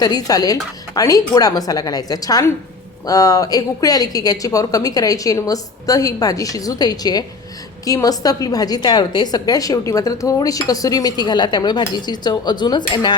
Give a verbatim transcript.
तरी चालेल आणि गोडा मसाला घालायचा. छान एक उकळी आली की गॅसची पॉवर कमी करायची आणि मस्त ही भाजी शिजू द्यायची आहे की मस्त आपली भाजी तयार होते. सगळ्यात शेवटी मात्र थोडीशी कसुरी मेथी घाला, त्यामुळे भाजीची चव अजूनच एनहान्स